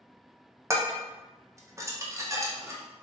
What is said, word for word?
(no speech)